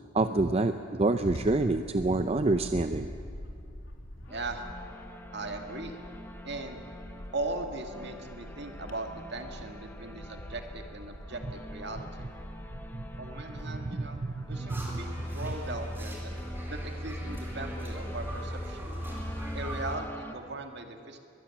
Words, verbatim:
of the larger journey toward understanding. Yeah, I agree. And all this makes me think about the tension between the subjective and objective reality. On one hand, you know, there seems to be a world out there that, that exists independently of our perception, a reality governed by the physical